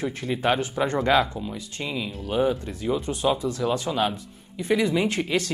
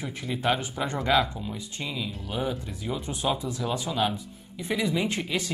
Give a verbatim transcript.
utilitários para jogar, como o Steam, o Lutris e outros softwares relacionados. E felizmente esse